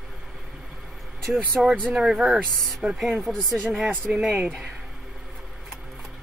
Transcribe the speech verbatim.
Two of Swords in the reverse, but a painful decision has to be made.